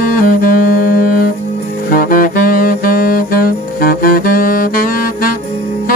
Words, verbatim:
(no speech)